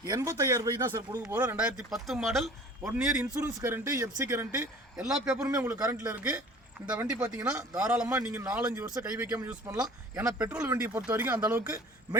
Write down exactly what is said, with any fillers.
எண்பத்தையாயிரம் ரூபாய்க்கு தான் சார் கொடுக்க போகிறோம். ரெண்டாயிரத்தி பத்து model, one year insurance current, FC current, எல்லா பேப்பருமே உங்களுக்கு கரண்ட்டில் இருக்குது. இந்த வண்டி பார்த்தீங்கன்னா தாராளமாக நீங்கள் நாலஞ்சு வருஷம் கை வைக்காமல் யூஸ் பண்ணலாம். ஏன்னா பெட்ரோல் வண்டியை பொறுத்த வரைக்கும் அந்தளவுக்கு